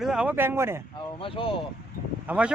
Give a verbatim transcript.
หรือเอามาแบ่งวะเนี่ยเอามาโชว์เอามา